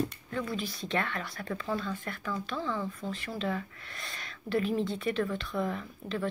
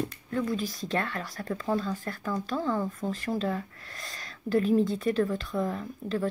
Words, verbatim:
le bout du cigare. Alors ça peut prendre un certain temps hein, en fonction de, de l'humidité de votre, de votre